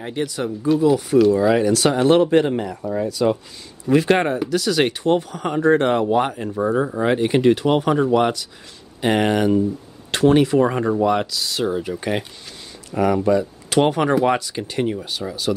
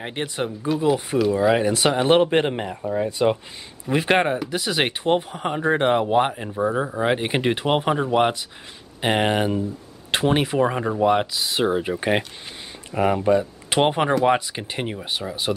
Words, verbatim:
I did some Google Foo, all right, and so a little bit of math, all right. So we've got a, this is a twelve hundred uh, watt inverter, all right. It can do twelve hundred watts and twenty-four hundred watts surge, okay. Um, but twelve hundred watts continuous, all right. So